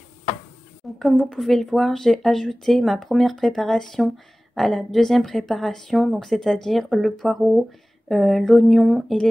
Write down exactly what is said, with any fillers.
Donc, comme vous pouvez le voir, j'ai ajouté ma première préparation à la deuxième préparation, donc c'est-à-dire le poireau, euh, l'oignon et les